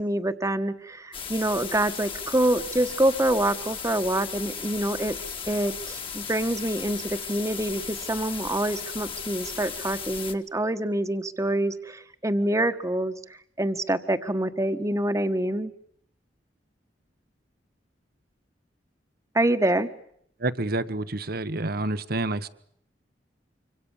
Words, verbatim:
me, but then, you know, God's like, go, just go for a walk, go for a walk. And, you know, it, it brings me into the community because someone will always come up to me and start talking, and it's always amazing stories and miracles and stuff that come with it. You know what I mean? Are you there? Exactly, exactly what you said. Yeah, I understand. Like